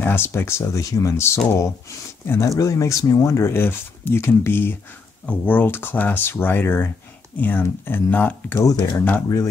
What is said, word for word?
aspects of the human soul. And that really makes me wonder if you can be a world-class writer and and not go there, not really